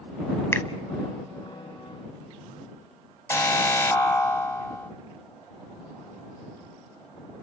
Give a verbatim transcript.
(no speech)